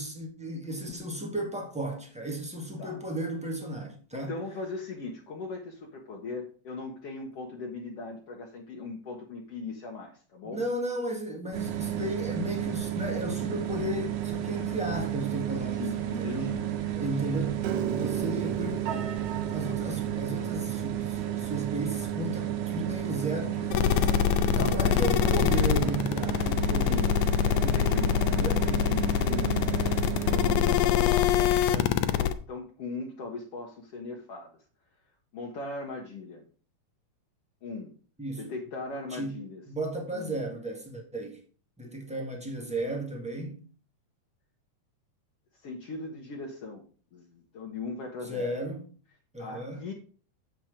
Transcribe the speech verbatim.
esse é o seu super pacote, cara. Esse é o seu super poder do personagem, tá? Então vamos fazer o seguinte, como vai ter super poder, eu não tenho um ponto de habilidade para gastar um ponto com imperícia a mais, tá bom? Não, não, mas, mas isso daí é meio que né, é o super poder, só que entre aspas, entendeu? Você, as outras, as outras suas bases contam tudo meio zero. Talvez possam ser nerfadas. Montar a armadilha. Um. Isso. Detectar armadilhas. Bota para zero dessa daí. Detectar armadilha zero também. Sentido de direção. Então de um vai para zero. zero. Uhum. Aqui